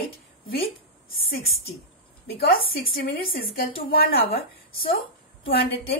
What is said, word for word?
with sixty because sixty minutes is equal to one hour. So two hundred ten